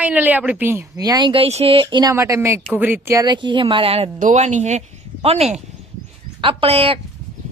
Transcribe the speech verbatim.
finally આપણી ભી વ્યાઈ ગઈ છે, એના માટે મેં ઘૂઘરી તૈયાર રાખી છે, મારે આને દોવાની છે અને આપણે